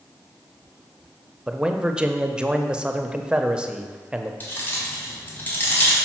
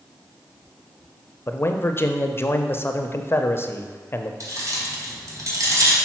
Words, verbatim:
But when Virginia joined the Southern Confederacy and the